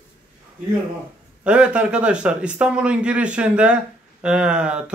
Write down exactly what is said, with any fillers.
Biliyorum abi. Evet arkadaşlar, İstanbul'un girişinde e,